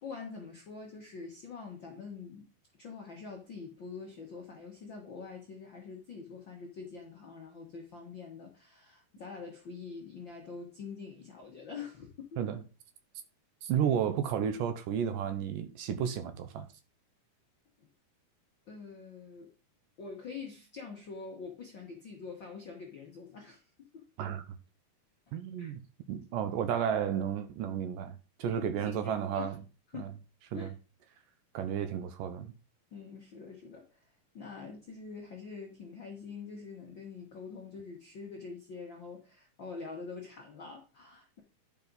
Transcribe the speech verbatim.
不管怎么说，就是希望咱们之后还是要自己多多学做饭，尤其在国外，其实还是自己做饭是最健康，然后最方便的。咱俩的厨艺应该都精进一下，我觉得。是的。如果不考虑说厨艺的话，你喜不喜欢做饭？呃，我可以这样说，我不喜欢给自己做饭，我喜欢给别人做饭。哦，我大概能能明白，就是给别人做饭的话，嗯，是的，感觉也挺不错的。嗯，是的，是的，那就是还是挺开心，就是能跟你沟通，就是吃的这些，然后把我聊的都馋了。